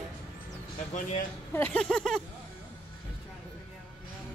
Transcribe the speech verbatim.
Have fun yet?